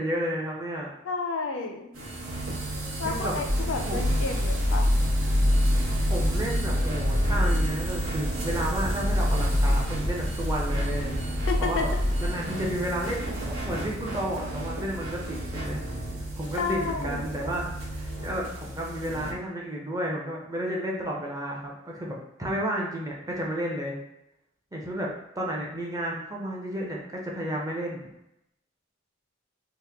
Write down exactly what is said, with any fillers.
เยอะเลยนะครับเนี่ยใช่ถ้าคนที่แบบเล่นเกมแบบผมเล่นแบบโอ้ข้างนี้ก็คือเวลาว่างถ้าเรากำลังตาเป็นเล่นแบบทุกวันเลยเพราะว่านานๆที่จะมีเวลาเล่นเหมือนที่คุณโตบอกเพราะว่าเล่นมันก็ติดใช่ไหมผมก็ติดเหมือนกันแต่ว่าก็ผมก็มีเวลาให้ทำอย่างอื่นด้วยผมก็ไม่ได้จะเล่นตลอดเวลาครับก็คือแบบถ้าไม่ว่างจริงเนี่ยก็จะไม่เล่นเลยอย่างเช่นแบบตอนไหนเนี่ยมีงานเข้ามาเยอะๆเนี่ยก็จะพยายามไม่เล่น